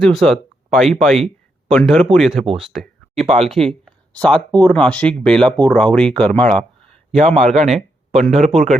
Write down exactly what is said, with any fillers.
दिवसात पायी पायी पंढरपूर येथे पोहोचते. ही पालखी सातपूर, नाशिक, बेलापूर, राहुरी, करमाळा या मार्गाने पंढरपूरकडे